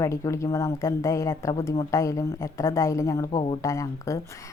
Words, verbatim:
പരിപാടിക്ക് വിളിക്കുമ്പോൾ നമുക്ക് എന്തായാലും എത്ര ബുദ്ധിമുട്ടായാലും എത്ര ഇതായാലും ഞങ്ങൾ പോകൂട്ടാ. ഞങ്ങൾക്ക്